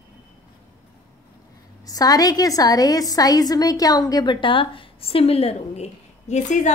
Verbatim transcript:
सारे के सारे साइज में क्या होंगे बेटा, सिमिलर होंगे। ये साइज